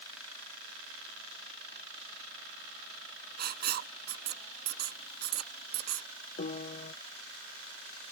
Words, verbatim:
(no speech)